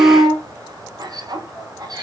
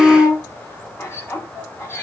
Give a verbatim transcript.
(no speech)